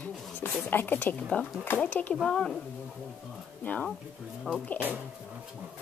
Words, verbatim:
She says, I could take a bone. Could I take your bone? No? Okay.